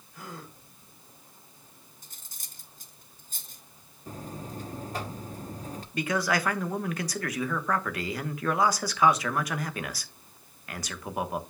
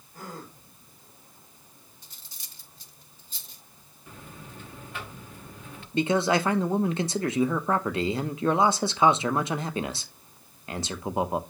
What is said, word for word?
Because I find the woman considers you her property, and your loss has caused her much unhappiness, answered Popopo.